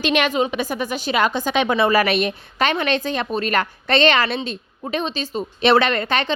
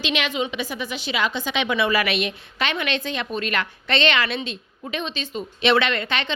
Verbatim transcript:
तिने अजून प्रसादाचा शिरा कसा काय बनवला नाहीये, काय म्हणायचं या पोरीला. काय गे आनंदी, कुठे होतीस तू एवढा वेळ, काय